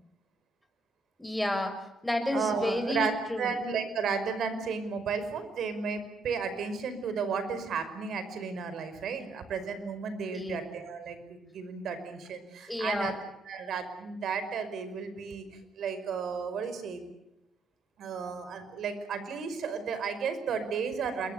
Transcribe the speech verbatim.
Yeah, that is uh, very rather than true. like rather than saying mobile phone, they may pay attention to the what is happening actually in our life, right? A present moment they will be at, uh, like giving the attention, and uh, Yeah, rather than that uh, they will be like uh, what do you say, uh, uh, like at least uh, the I guess the days are running